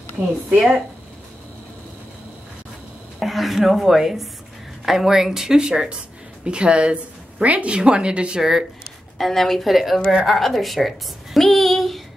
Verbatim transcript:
Can you see it? I have no voice. I'm wearing two shirts because Brandy wanted a shirt and then we put it over our other shirts. Me!